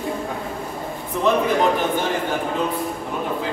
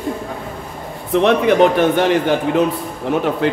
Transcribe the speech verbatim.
So one thing about Tanzania is that we don't, we're not afraid